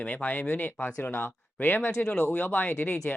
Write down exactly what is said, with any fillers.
ပေမဲ့ Bayern Munich ဘာစီလိုနာ Real Madrid တို့လိုဥရောပရဲ့ဒေသကျ